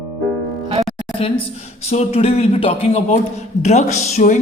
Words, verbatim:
Hi friends, so today we'll be talking about drugs showing